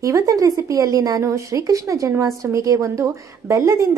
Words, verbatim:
ಇವತ್ತಿನ ರೆಸಿಪಿಯಲ್ಲಿ ನಾನು ಶ್ರೀಕೃಷ್ಣ ಜನ್ಮಾಷ್ಟಮಿಗೆ ಒಂದು ಬೆಲ್ಲದಿಂದ